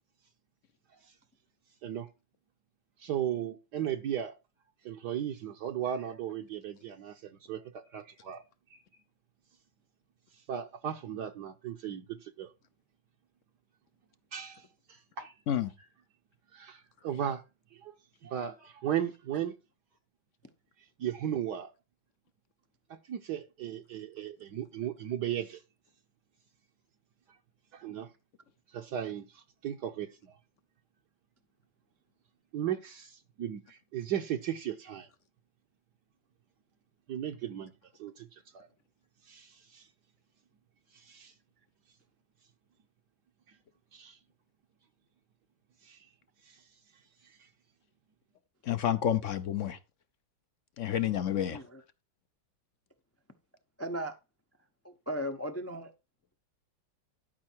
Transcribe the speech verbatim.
ɛno so ɛna bi a employees no so do one na do already be dia na say no so we pick a to kwa. But apart from that, now I think say you're good to go. Hmm. Over, but when when you know I think say a a a a a move you know, because I think of it now. It makes it's just it takes your time. You make good money, but it will take your time. And fan compile boom. And when you be and uh um I don't know